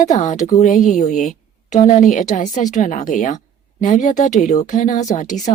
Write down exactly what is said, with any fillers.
သက်သာတကူရဲရည်ရွယ်တော်လန်လေးအတိုင်းဆက်ထွက်လာခဲ့ရာနံပြတ်သက်တွေလိုခမ်းနားစွာတိ